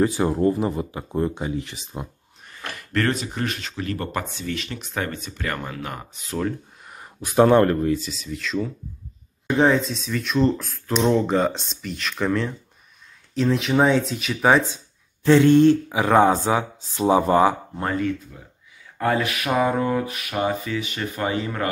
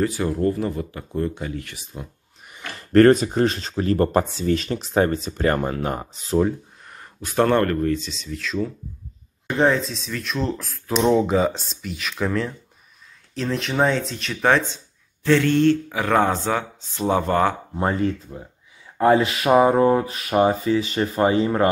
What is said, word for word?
берете ровно вот такое количество. Берете крышечку либо подсвечник, ставите прямо на соль, устанавливаете свечу, зажигаете свечу строго спичками и начинаете читать три раза слова молитвы. Аль-Шарот, Шафи, Шефаим,